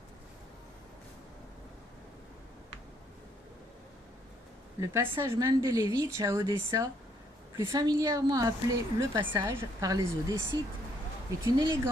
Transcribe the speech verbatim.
Le passage Mendelevitch à Odessa, plus familièrement appelé le passage par les Odessites, est une élégante